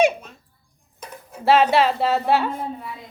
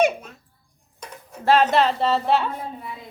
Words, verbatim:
దా దా దా దా